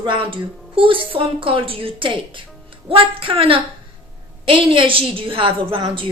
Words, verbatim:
around you? Whose phone call do you take? What kind of energy do you have around you?